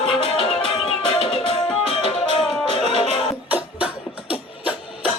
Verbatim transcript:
(no speech)